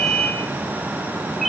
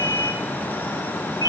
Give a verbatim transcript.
(no speech)